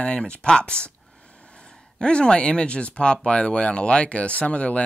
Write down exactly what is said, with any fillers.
That image pops. The reason why images pop, by the way, on a Leica, some of their lenses